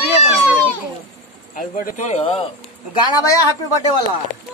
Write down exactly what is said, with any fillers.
Happy birthday तो गाना भैया हैप्पी बर्थडे वाला।